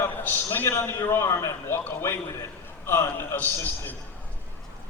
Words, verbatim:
Sling it under your arm and walk away with it unassisted.